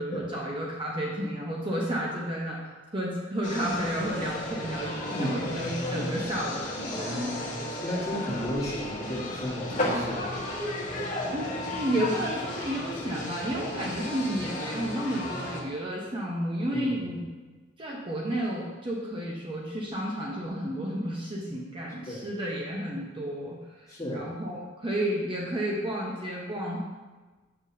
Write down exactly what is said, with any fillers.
呃，找一个咖啡厅，然后坐下就在那喝喝咖啡，然后聊天聊聊一整个下午。应该中肯都喜欢这种生活方式。也不能说是悠闲吧，因为我感觉他们也没有那么多娱乐项目，因为你在国内就可以说去商场就有很多很多事情干，吃的也很多，然后可以也可以逛街逛。